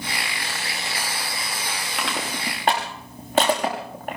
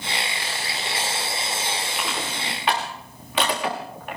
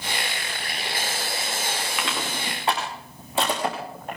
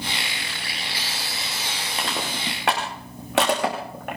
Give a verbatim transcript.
(no speech)